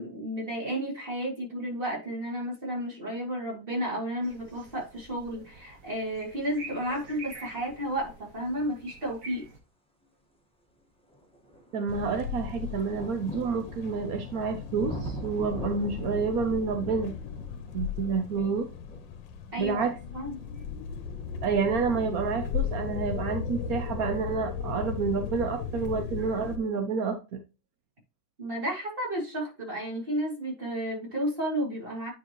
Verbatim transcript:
مضايقاني في حياتي طول الوقت، إن أنا مثلًا مش قريبة لربنا أو إن أنا مش باتوفق في شغل. آآ في ناس بتبقى معاها فلوس بس حياتها واقفة، فاهمة؟ ما فيش توفيق. طب ما هقولك على حاجة، طب ما انا برضه ممكن ما يبقاش معايا فلوس وابقى مش قريبة من ربنا، انت فاهماني؟ أيوه بالعكس، فاهمة. يعني انا ما يبقى معايا فلوس انا هيبقى عندي مساحة بقى ان انا اقرب من ربنا اكتر، ووقت ان انا اقرب من ربنا اكتر. ما ده حسب الشخص بقى، يعني في ناس بت بتوصل وبيبقى معاها